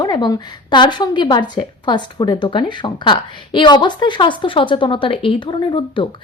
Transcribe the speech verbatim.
এবং তার সঙ্গে বাড়ছে ফাস্ট ফুডের দোকানের সংখ্যা। এই অবস্থায় স্বাস্থ্য সচেতনতার এই ধরনের উদ্যোগ